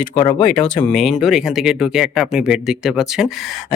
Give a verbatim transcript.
করাবো। এটা হচ্ছে মেইন ডোর, এখান থেকে ঢুকে একটা আপনি বেড দেখতে পাচ্ছেন।